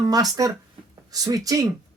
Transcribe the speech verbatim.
master switching